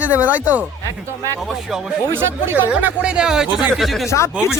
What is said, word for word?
দেবে তাই তো? একদম ভবিষ্যৎ পরিকল্পনা করে দেওয়া হয়েছে সবকিছু।